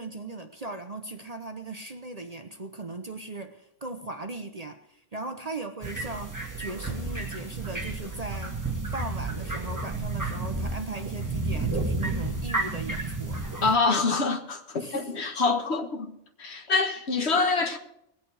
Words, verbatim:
正经经的票，然后去看他那个室内的演出，可能就是更华丽一点。然后他也会像爵士音乐节似的，就是在傍晚的时候、晚上的时候，他安排一些地点，就是那种义务的演出。啊，好酷！那你说的那个